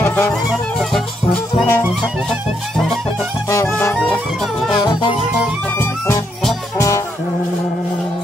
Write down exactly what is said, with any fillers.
(no speech)